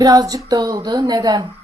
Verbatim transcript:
Birazcık dağıldı. Neden?